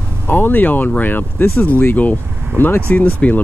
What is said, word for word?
on the on-ramp. This is legal. I'm not exceeding the speed limit.